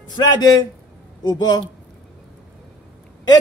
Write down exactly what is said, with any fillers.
Friday, Obo.